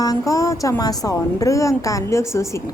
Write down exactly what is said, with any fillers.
ก็จะมาสอนเรื่องการเลือกซื้อสิน